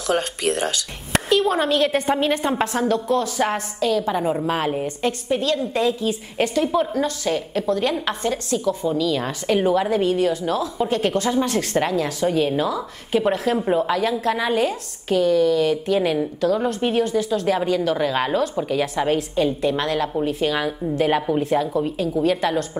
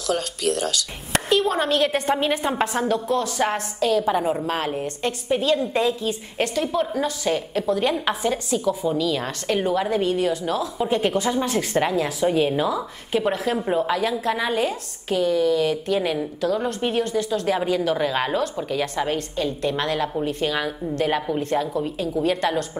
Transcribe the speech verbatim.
Con las piedras. Y bueno, amiguetes, también están pasando cosas eh, paranormales. Expediente X, estoy por, no sé, eh, podrían hacer psicofonías en lugar de vídeos, ¿no? Porque qué cosas más extrañas, oye, ¿no? Que por ejemplo, hayan canales que tienen todos los vídeos de estos de abriendo regalos, porque ya sabéis el tema de la publicidad, de la publicidad encubierta, los